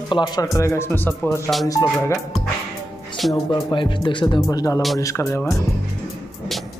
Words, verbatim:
Plaster करेगा, इसमें सब पूरा चार इंच लोग रहेगा। इसमें ऊपर पाइप देख सकते हैं, ऊपर डाला हुआ रिस्क कर रहा हुआ है।